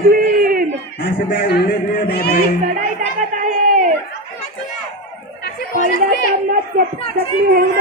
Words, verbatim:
हा सुद्धा उल्लेखनीय बाब आहे. चढाई टाकत आहे पहिल्या सामन्यात चकली